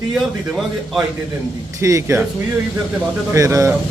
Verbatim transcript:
तीस हज़ार ਦੀ ਦੇਵਾਂਗੇ ਅੱਜ ਦੇ ਦਿਨ ਦੀ। ਠੀਕ ਹੈ, ਸੂਈ ਹੋਈ ਫਿਰ ਤੇ ਵਾਧੇ ਤੋਂ ਫਿਰ